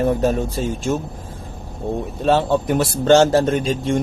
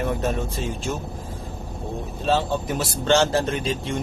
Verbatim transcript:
Mag-download sa YouTube. O ito lang, Optimus brand Android head unit.